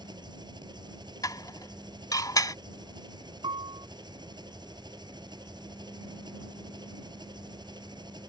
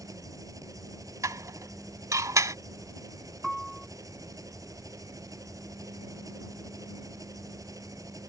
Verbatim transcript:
(no speech)